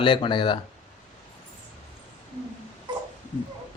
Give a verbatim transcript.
లేకుండా కదా.